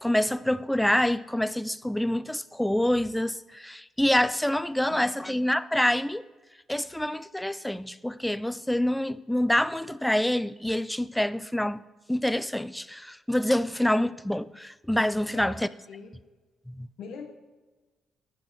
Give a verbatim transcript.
começo a procurar e começo a descobrir muitas coisas. E, a, se eu não me engano, essa tem na Prime. Esse filme é muito interessante, porque você não, não dá muito para ele e ele te entrega um final interessante. Não vou dizer um final muito bom, mas um final interessante.